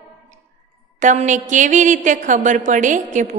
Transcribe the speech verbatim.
તમને કેવી રીતે ખબર પડે કે